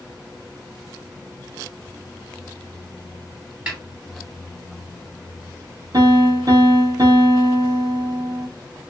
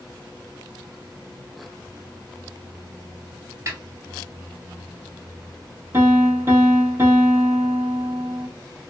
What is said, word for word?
(no speech)